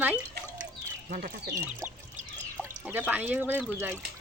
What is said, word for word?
ভাই ঘন্টা কাছে না এটা পানি দিয়ে বলে বুঝাই